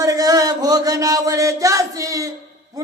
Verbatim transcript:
भोग नावळे जासी